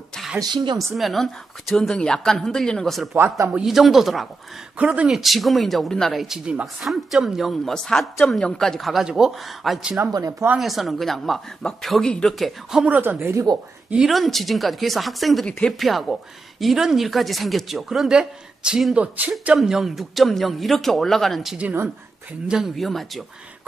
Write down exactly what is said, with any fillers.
잘 신경 쓰면은 전등이 약간 흔들리는 것을 보았다. 뭐 이 정도더라고. 그러더니 지금은 이제 우리나라의 지진이 막 삼 점 영, 뭐 사 점 영까지 가가지고, 아, 지난번에 포항에서는 그냥 막, 막 벽이 이렇게 허물어져 내리고, 이런 지진까지, 그래서 학생들이 대피하고, 이런 일까지 생겼죠. 그런데 진도 칠 점 영, 육 점 영 이렇게 올라가는 지진은 굉장히 위험하죠.